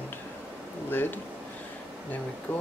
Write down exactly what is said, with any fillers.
lid. And then we go